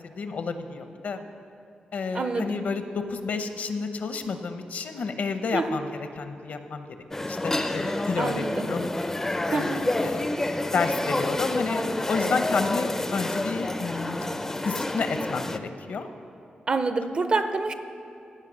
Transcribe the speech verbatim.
hissettirdiğim olabiliyor. Bir de, eee, hani, Anladım. böyle dokuz beş işinde çalışmadığım için, hani, evde Hı hı. yapmam gerekenleri yapmam gerekiyor. İşte, kilo Anladım. veriyorum, Hı hı. ders veriyorum. Hani, o yüzden kendimi önce bir, ımm, disipline etmem gerekiyor. Anladım. Burada aklıma ş